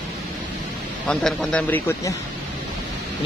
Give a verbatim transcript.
konten-konten berikutnya.